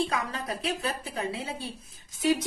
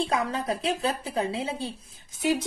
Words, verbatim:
की कामना करके व्रत करने लगी। शिव जी